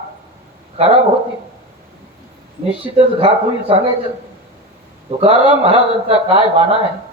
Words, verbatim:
खराब होती, निश्चितच घात होईल सांगायचं. तुकाराम महाराजांचा काय बाणा आहे.